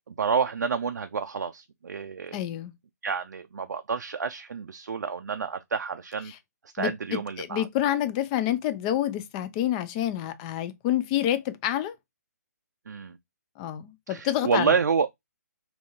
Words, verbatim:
باروّح إن أنا مُنهَك بقى خلاص، آآ أيوه. يعني ما باقدرش أشحن بالسهولة أو إن أنا أرتاح علشان بت أستعد بت لليوم اللي بعده. بيكون عندك دافع إن أنت تزوّد الساعتين عشان ه هيكون في راتب أعلى؟ إمم. آه، فبتضغط على والله هو